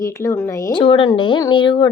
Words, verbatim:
గేట్లు ఉన్నాయి చూడండి మీరు కూడా